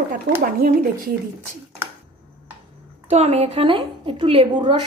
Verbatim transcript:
ওটাকেও বানিয়ে আমি দেখিয়ে দিচ্ছি। তো আমি এখানে একটু লেবুর রস